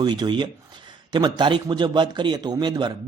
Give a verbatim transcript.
હોવી જોઈએ। તેમજ તારીખ મુજબ વાત કરીએ તો ઉમેદવાર